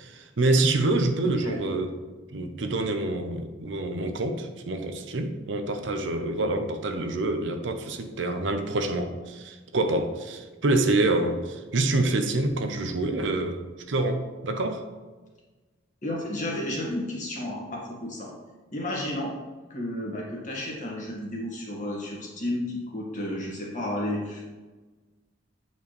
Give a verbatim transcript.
Mais si tu veux, je peux, genre, euh, te donner mon, mon, mon compte, mon compte Steam. On partage, euh, voilà, on partage le jeu, il n'y a pas de souci. T'es un ami prochainement. Pourquoi pas? Tu peux l'essayer. euh, Juste, tu me fais signe quand tu veux jouer, euh, je te le rends. D'accord? Et en fait, j'avais, j'avais une question à, à propos de ça. Imaginons que, bah, que tu achètes un jeu vidéo sur, euh, sur Steam qui coûte, euh, je sais pas, allez,